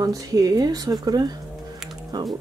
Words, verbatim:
ones here, so I've got to oh,